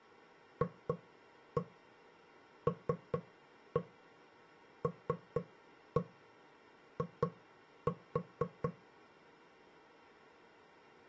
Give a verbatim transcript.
(no speech)